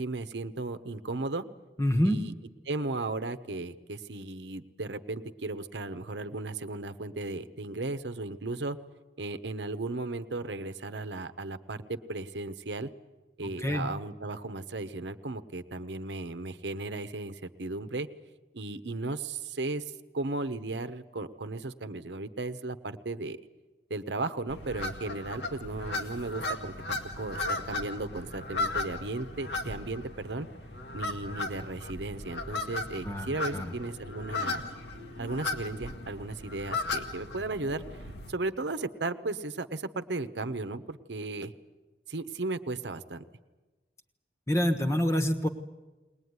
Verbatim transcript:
Sí, me siento incómodo Ujú. y y temo ahora que que si de repente quiero buscar a lo mejor alguna segunda fuente de de ingresos o incluso, eh, en algún momento regresar a la a la parte presencial, eh, Okey. a un trabajo más tradicional, como que también me me genera esa incertidumbre y y no sé s cómo lidiar con con esos cambios. Digo, ahorita es la parte de del trabajo, ¿no? Pero en general, pues no no me gusta como que tampoco estar cambiando constantemente de aviente de ambiente, perdón, ni ni de residencia. Entonces, eh, Ah, quisiera ver si claro. tienes alguna alguna sugerencia, algunas ideas que que me puedan ayudar, sobre todo a aceptar, pues, esa esa parte del cambio, ¿no? Porque sí sí me cuesta bastante. Mira, de antemano, gracias por